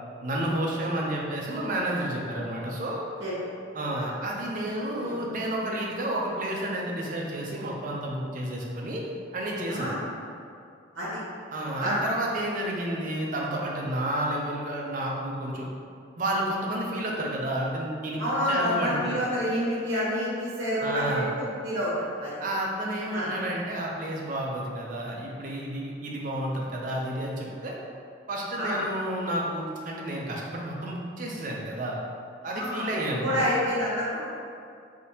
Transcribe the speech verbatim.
నన్ను పోస్ట్ చేయమని జెప్పేసి మా మేనేజర్ చెప్పారనమాట. So, okay. ఆహ్, అది నేను, నేనొక రీతిగా ఒక ప్లేస్ అనేది డిసైడ్ చేసి మొత్తం అంతా బుక్ చేసేసుకొని అన్నీ ఆ! చేశాను. అది. ఆ! ఆ ఆ! తర్వాత ఏం జరిగింది, దాంతో పాటు నా లెవెల్‌గా నాకు కొంచెం వాళ్ళు కొంతమంది ఫీలవుతారు కదా! అంటే ఆ! ఈయనకిచ్చారు కొంతమంది అంటే ఫీలవుతారు. ఈమెకి అన్నీ ఇచ్చేసారు ఆ! అన్నట్టు ఫీలవుతారు. అది. ఆ ఆ! అతనేమన్నాడంటే, "ఆ ప్లేస్ బాగోదు కదా! ఇప్పుడు ఇది, ఇది బావుంటది కదా!" అది ఇది అని చెప్తే, ఫస్ట్ ఆ! నేను నాకు అంటే నేను కష్టపడి మొత్తం బుక్ చేసేసాను కదా! అది ఆ! బుక్ ఫీలయ్యాను. కూడా అయిపోయిందన్నప్పుడు